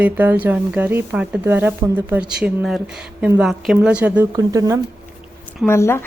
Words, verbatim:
Betal John గారు ఈ పాట ద్వారా పొందుపరిచి ఉన్నారు. మేము వాక్యంలో చదువుకుంటున్నాం, మళ్ళా